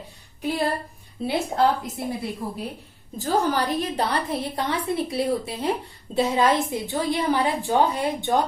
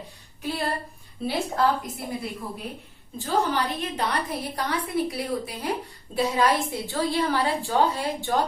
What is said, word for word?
Clear. Next आप इसी में देखोगे जो हमारे ये दांत है ये कहाँ से निकले होते हैं, गहराई से। जो ये हमारा जॉ है, जॉ